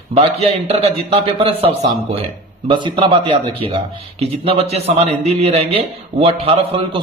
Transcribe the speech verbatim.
बाकी इंटर का जितना पेपर है सब शाम को है। बस इतना बात याद रखिएगा कि जितना बच्चे समान हिंदी लिए रहेंगे वो अठारह फरवरी को